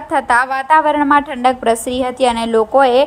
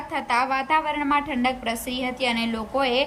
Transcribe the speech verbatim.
થતાં વાતાવરણમાં ઠંડક પ્રસરી હતી અને લોકોએ